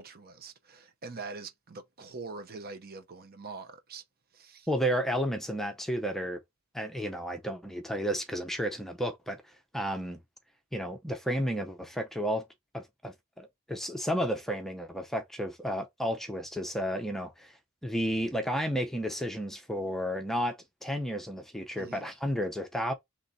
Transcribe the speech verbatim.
Altruist, and that is the core of his idea of going to Mars. Well, there are elements in that too that are, and you know, I don't need to tell you this because I'm sure it's in the book, but um, you know, the framing of effective alt of, of uh, some of the framing of effective uh, altruist is, uh, you know, the like I'm making decisions for not ten years in the future, but hundreds or thousands